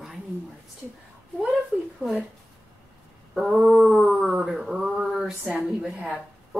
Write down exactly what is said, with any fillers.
rhyming words too. What if we put er, the er sound? We would have